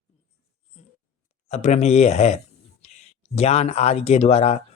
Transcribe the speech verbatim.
अप्रमेय है। ज्ञान आदि के द्वारा